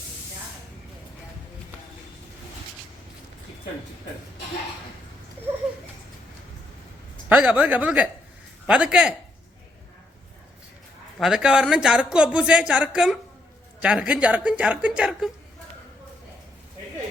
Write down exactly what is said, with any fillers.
പതുക്കെ പതുക്കെ പതുക്കെ പതുക്കെ പതുക്കെ പറഞ്ഞ ചറുക്കും അപ്പൂസേ ചറുക്കും ചറുക്കും ചറുക്കും ചറുക്കും ചറുക്കും